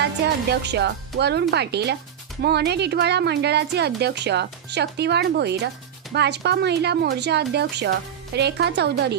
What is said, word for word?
अध्यक्ष वरुण पाटील, मोहने टिटवाळा मंडळाचे अध्यक्ष शक्तिवान भोईर, भाजपा महिला मोर्चा अध्यक्ष रेखा चौधरी,